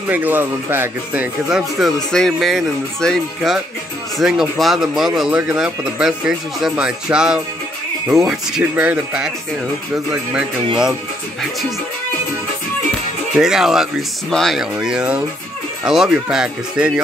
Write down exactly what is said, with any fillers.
Make love in Pakistan, because I'm still the same man in the same cut, single father, mother, looking out for the best interests of my child. Who wants to get married in Pakistan? Who feels like making love? I just, they gotta let me smile, you know? I love you, Pakistan. You